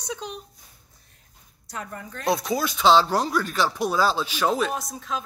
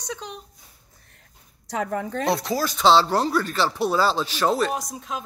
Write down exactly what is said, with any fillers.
Todd Rundgren. Of course, Todd Rundgren. You got to pull it out. Let's show it. Awesome cover.